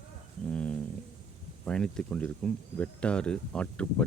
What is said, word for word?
பயணித்து கொண்டிருக்கும் வெட்டாறு ஆற்றுப்படை.